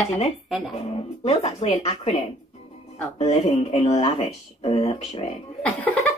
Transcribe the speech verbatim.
Tennis and L I L is actually an acronym of living in lavish luxury.